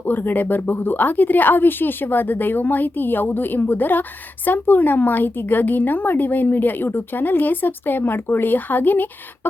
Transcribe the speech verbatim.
ಹೊರಗಡೆ ಬರಬಹುದು. ಹಾಗಿದ್ರೆ ಆ ವಿಶೇಷವಾದ ದೈವ ಮಾಹಿತಿ ಯಾವುದು ಎಂಬುದರ ಸಂಪೂರ್ಣ ಮಾಹಿತಿಗಾಗಿ ನಮ್ಮ ಡಿವೈನ್ ಮೀಡಿಯಾ ಯೂಟ್ಯೂಬ್ ಚಾನಲ್ಗೆ ಸಬ್ಸ್ಕ್ರೈಬ್ ಮಾಡ್ಕೊಳ್ಳಿ. ಹಾಗೆಯೇ